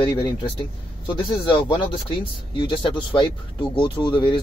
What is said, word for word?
very very interesting. So this is uh, one of the screens. You just have to swipe to go through the various